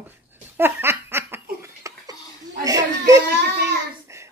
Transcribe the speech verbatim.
I got his fingers.